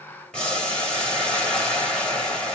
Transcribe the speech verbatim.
(no speech)